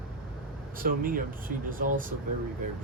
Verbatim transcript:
So me, I'm seen as also very, very